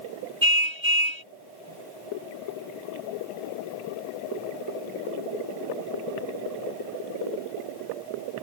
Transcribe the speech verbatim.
(no speech)